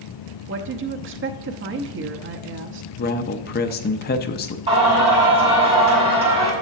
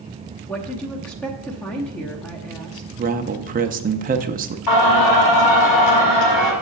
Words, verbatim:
What did you expect to find here? I asked. Rabble pressed impetuously.